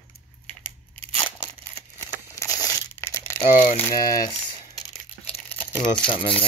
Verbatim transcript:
Oh, nice. A little something in there.